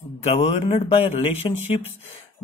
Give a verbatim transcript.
governed by relationships